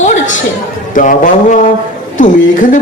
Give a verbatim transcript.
করছে? তা বাবা, তুমি এখানে